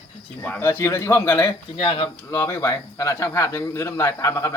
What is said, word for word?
ชิมหวานเออชิมเลยชิมพร้อมกันเลยชิมย่างครับรอไม่ไหวขนาดช่างภาพยังเนื้อน้ำลายตามมาครับ